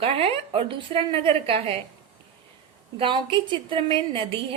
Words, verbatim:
का है और दूसरा नगर का है। गांव के चित्र में नदी है।